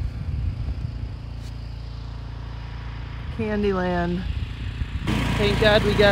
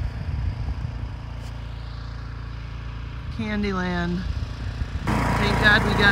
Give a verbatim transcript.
Candyland. Thank God we got